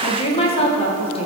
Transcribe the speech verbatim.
I dream myself up